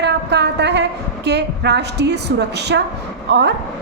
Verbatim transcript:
आपका आता है कि राष्ट्रीय सुरक्षा और